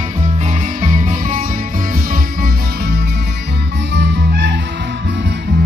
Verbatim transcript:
(no speech)